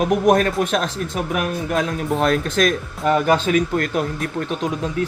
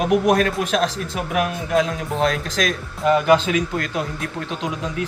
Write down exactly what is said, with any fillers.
Mabubuhay na po siya as in sobrang galang yung buhayin kasi uh, gasoline po ito, hindi po ito tulad ng diesel.